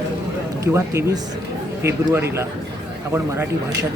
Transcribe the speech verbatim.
किंवा तेवीस फेब्रुवारीला आपण मराठी भाषा